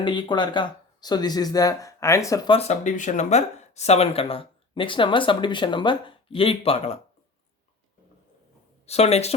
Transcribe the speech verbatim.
ரெண்டு ஈக்குவலாக இருக்கா? So this is the answer for subdivision number seven Kanna. Next நம்ம சப்டிவிஷன் நம்பர் எயிட் பார்க்கலாம். So next